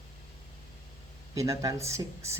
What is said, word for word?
pinatalsik